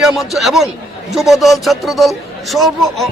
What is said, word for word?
এবং যুবদল ছাত্রদল সর্ব